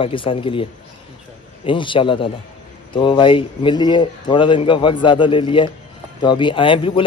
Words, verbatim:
पाकिस्तान के लिए इंशाल्लाह ताला। तो भाई मिल लिए, थोड़ा सा इनका वक्त ज़्यादा ले लिया है, तो अभी आए बिल्कुल